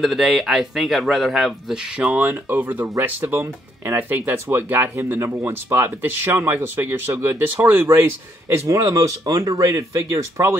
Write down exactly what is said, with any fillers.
End of the day, I think I'd rather have the Shawn over the rest of them, and I think that's what got him the number one spot. But this Shawn Michaels figure is so good. This Harley Race is one of the most underrated figures probably